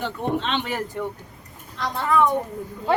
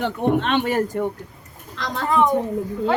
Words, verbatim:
આમ એલ છે ઓકે આમાં